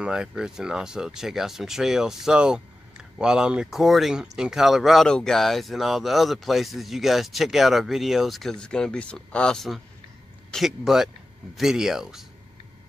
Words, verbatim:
lifers and also check out some trails. So while I'm recording in Colorado, guys, and all the other places, you guys check out our videos because it's going to be some awesome kick butt videos.